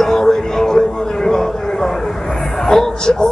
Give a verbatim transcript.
Already, already, already, already.